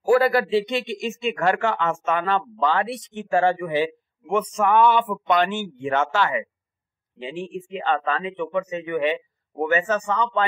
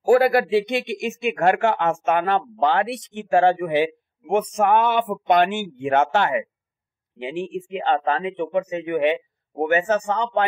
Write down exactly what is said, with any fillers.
और अगर देखें कि इसके घर का आस्ताना बारिश की तरह जो है वो साफ पानी गिराता है, यानी इसके आस्ताने चौपर से जो है वो वैसा साफ पानी